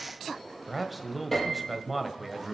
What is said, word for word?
Perhaps a little too spasmodically, I drew